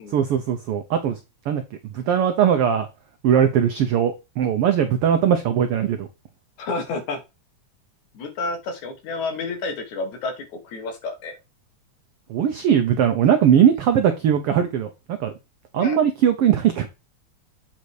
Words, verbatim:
そうそうそうそう。あと、なんだっけ、豚の頭が売られてる市場。もうマジで豚の頭しか覚えてないけど。豚、確かに沖縄はめでたい時は豚結構食いますからね。美味しい豚の。俺なんか耳食べた記憶あるけど、なんかあんまり記憶にないから。